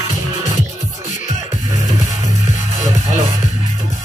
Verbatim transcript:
Hello.